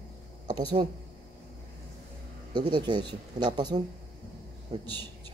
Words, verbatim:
아빠 손. 여기다 줘야지. 근데 아빠 손. 그렇지.